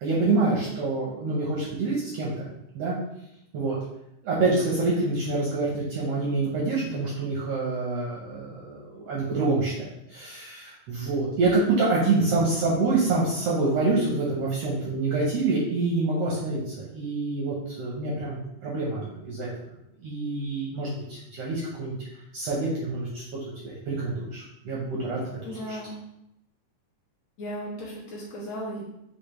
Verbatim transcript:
Я понимаю, что, ну, мне хочется поделиться с кем-то, да, вот. Опять же, если с родителями начинаю разговаривать на эту тему, они меня не поддерживают, потому что у них, э, они по-другому считают. Вот. Я как будто один сам с собой, сам с собой варюсь вот в этом во всем этом негативе и не могу остановиться. И вот э, у меня прям проблема из-за этого. И, может быть, у тебя есть какой-нибудь совет или, может быть, что-то у тебя порекомендуешь? Я буду рад это услышать. Да, я вот то, что ты сказала,